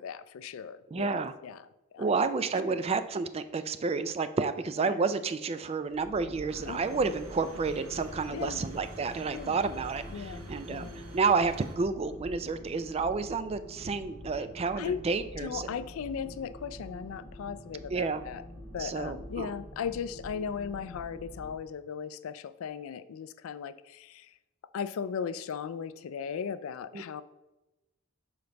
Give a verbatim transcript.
that for sure. Yeah. Yeah, yeah. Well, I wished I would have had something experience like that because I was a teacher for a number of years and I would have incorporated some kind of Yeah. lesson like that had I thought about it. Yeah. And uh, now I have to Google when is Earth Day. Is it always on the same uh, calendar I date or is don't, I it? can't answer that question. I'm not positive Yeah. about that. But um, So, yeah, um, I just, I know in my heart it's always a really special thing. And it just kind of like, I feel really strongly today about how